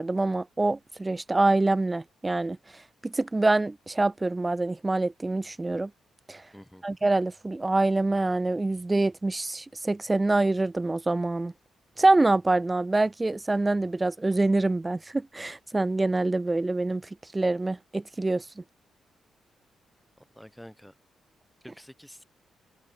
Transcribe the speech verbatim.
ama o süreçte ailemle yani bir tık ben şey yapıyorum bazen ihmal ettiğimi düşünüyorum. Hı hı. Sanki herhalde full aileme yani yüzde yetmiş seksenini ayırırdım o zamanı. Sen ne yapardın abi? Belki senden de biraz özenirim ben. Sen genelde böyle benim fikirlerimi etkiliyorsun. Vallahi kanka kırk sekiz